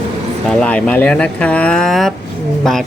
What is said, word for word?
สาหร่ายมาแล้วนะครับบา